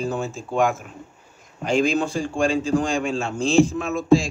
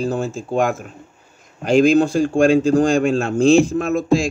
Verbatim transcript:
el noventa y cuatro. Ahí vimos el cuarenta y nueve en la misma loteca.